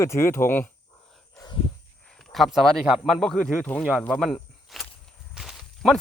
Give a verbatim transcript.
ถือถุงครับสวัสดีครับมันก็คือถือถุงย้อนว่ามันมัน